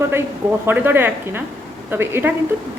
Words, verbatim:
ওটাই হরে দরে এক কিনা, তবে এটা কিন্তু